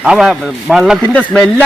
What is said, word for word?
ആ വെള്ളത്തിന്റെ സ്മെല്ല്